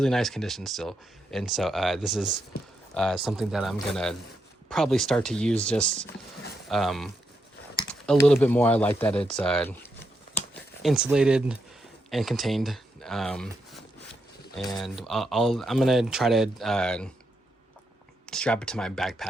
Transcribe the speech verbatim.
really nice condition still. And so uh, this is uh, something that I'm gonna probably start to use just um, a little bit more. I like that it's uh, insulated and contained. Um, and I'll, I'll I'm gonna try to uh, strap it to my backpack